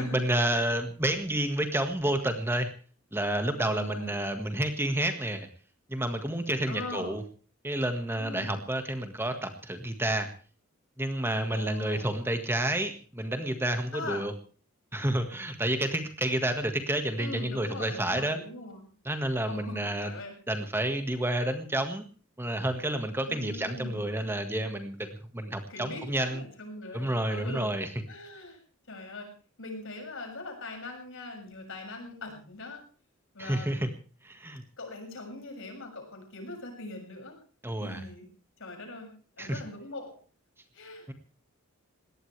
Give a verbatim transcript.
Mình uh, bén duyên với trống vô tình thôi. Là lúc đầu là mình uh, mình hát chuyên hát nè, nhưng mà mình cũng muốn chơi thêm nhạc cụ. Cái lên uh, đại học á, cái mình có tập thử guitar. Nhưng mà mình là người thuận tay trái, mình đánh guitar không có được. Tại vì cây, thiết, cây guitar nó được thiết kế dành riêng cho những người thuận tay phải đó. Đó nên là mình uh, đành phải đi qua đánh trống. Hơn cái là mình có cái nhịp sẵn trong người nên là yeah, mình định mình học trống cũng nhanh. Đúng rồi, đúng rồi. Trời ơi, mình thấy là rất là tài năng nha, nhiều tài năng ẩn đó. Và cậu đánh trống như thế mà cậu còn kiếm được ra tiền nữa. Ồ à. Thì trời đất ơi, em rất là ngưỡng mộ.